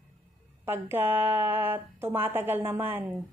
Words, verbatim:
Pagka tumatagal naman,